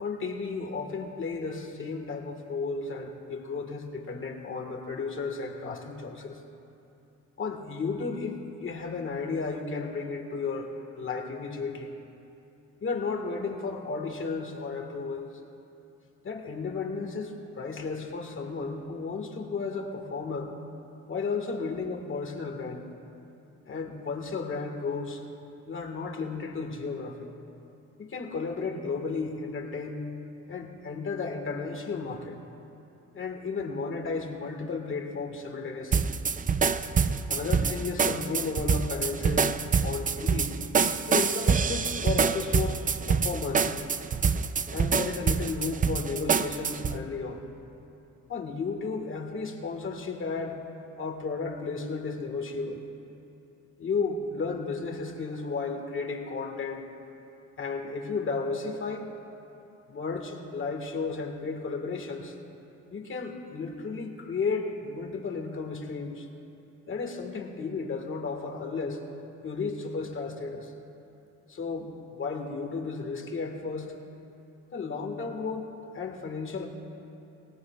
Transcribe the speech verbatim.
On T V, you often play the same type of roles, and your growth is dependent on the producers and casting choices. On YouTube, if you have an idea, you can bring it to your life immediately. You are not waiting for auditions or approvals. That independence is priceless for someone who wants to grow as a performer while also building a personal brand. And once your brand grows, you are not limited to geography. You can collaborate globally, entertain, and enter the international market, and even monetize multiple platforms simultaneously. Another thing is the new level of finances on T V. The income is fixed for episode performance, and there is a little room for negotiations early on. On YouTube, every sponsorship ad or product placement is negotiable. You learn business skills while creating content, and if you diversify, merge live shows and paid collaborations, you can literally create multiple income streams. That is something T V does not offer unless you reach superstar status. So, while YouTube is risky at first, the long term growth and financial